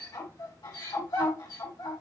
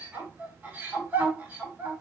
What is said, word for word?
(no speech)